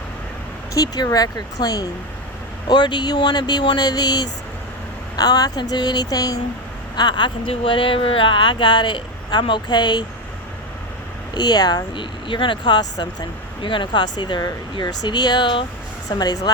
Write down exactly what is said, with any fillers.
keep your record clean? Or do you want to be one of these, oh, I can do anything, I, I can do whatever, I, I got it, I'm okay? Yeah, you're going to cost something. You're going to cost either your C D L, somebody's